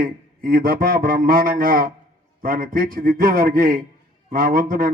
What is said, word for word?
ఈ దఫా బ్రహ్మాండంగా దాన్ని తీర్చిదిద్దేదానికి నా వంతు